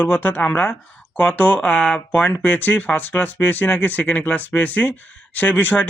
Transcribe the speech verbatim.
করব, অর্থাৎ আমরা কত পয়েন্ট পেয়েছি, ফার্স্ট ক্লাস পেয়েছি নাকি সেকেন্ড ক্লাস পেয়েছি সেই বিষয়টি